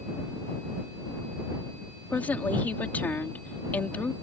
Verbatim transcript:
Presently he returned, and threw